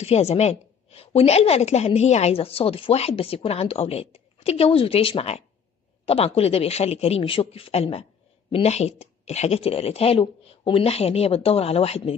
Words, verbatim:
تخطفيها زمان، وإن ألما قالت لها إن هي عايزة تصادف واحد بس يكون عنده أولاد وتتجوز وتعيش معاه. طبعا كل ده بيخلي كريم يشك في ألما من ناحية الحاجات اللي قالتها له، ومن ناحية إن هي بتدور على واحد من